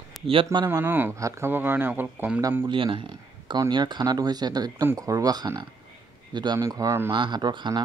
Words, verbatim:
ইয়াত মানে মানুহ ভাত খাবৰ কাৰণে অকল কম দাম বুলিয়ে নাহে, কাৰণ ইয়াৰ খানাটো হৈছে এটা একদম ঘৰুৱা খানা, যেটো আমি ঘৰৰ মা হাতৰ খানা